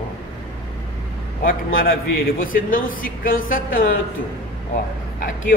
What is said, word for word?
Olha que maravilha, você não se cansa tanto. Ó, aqui, ó.